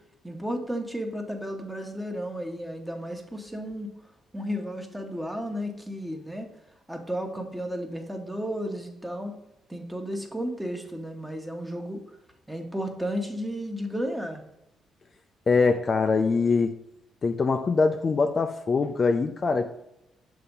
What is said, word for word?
Importante aí para a tabela do Brasileirão aí, ainda mais por ser um, um rival estadual, né, que, né, atual campeão da Libertadores e tal, tem todo esse contexto, né, mas é um jogo é importante de, de ganhar. É, cara, e tem que tomar cuidado com o Botafogo aí, cara.